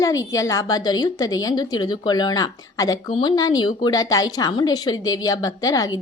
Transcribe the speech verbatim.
ಎಲ್ಲ ರೀತಿಯ ಲಾಭ ದೊರೆಯುತ್ತದೆ ಎಂದು ತಿಳಿದುಕೊಳ್ಳೋಣ. ಅದಕ್ಕೂ ಮುನ್ನ ನೀವು ಕೂಡ ತಾಯಿ ಚಾಮುಂಡೇಶ್ವರಿ ದೇವಿಯ ಭಕ್ತರಾಗಿದ್ದರೆ